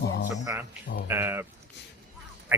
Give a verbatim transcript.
Aha. Szokán. Uh,